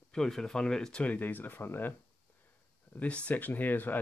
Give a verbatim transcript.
purely for the fun of it. It's two L E Ds at the front there. This section here is for